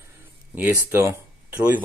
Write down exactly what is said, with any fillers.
Jest to trójwątkowy